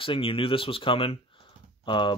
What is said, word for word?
You knew this was coming. Uh,